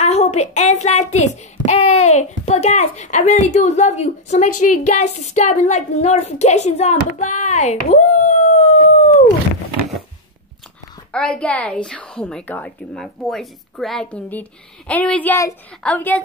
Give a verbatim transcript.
I hope it ends like this. Hey, but guys, I really do love you. So make sure you guys subscribe and like the notifications on. Bye-bye. Woo! Alright, guys. Oh, my God, dude. My voice is cracking, dude. Anyways, guys, I hope you guys